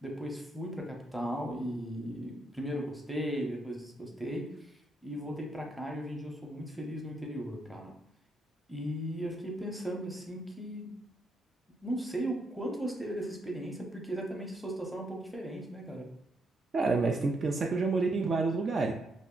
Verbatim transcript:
depois fui para a capital e primeiro eu gostei, depois desgostei e voltei para cá e hoje em dia eu sou muito feliz no interior, cara. E eu fiquei pensando assim que não sei o quanto você teve dessa experiência, porque exatamente a sua situação é um pouco diferente, né, cara? Cara, mas tem que pensar que eu já morei em vários lugares.